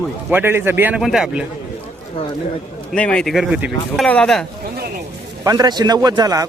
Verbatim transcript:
वाटाळीचं बियाणं कोणतं आहे आपलं? नाही माहिती, घरगुती बी. दादा पंधराशे नव्वद झाला.